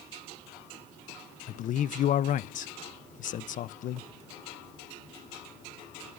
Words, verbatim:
I believe you are right, he said softly.